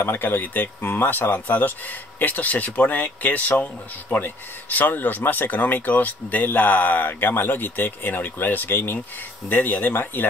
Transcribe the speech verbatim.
la marca Logitech más avanzados. Estos se supone que son, se supone, son los más económicos de la gama Logitech en auriculares gaming de diadema, y la